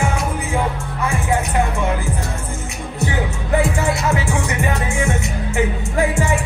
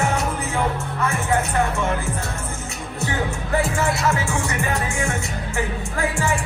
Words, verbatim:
I ain't got time for all these. Chill. Late night, I been cruising down the hill. Hey, late night.